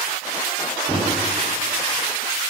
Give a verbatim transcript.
(no speech)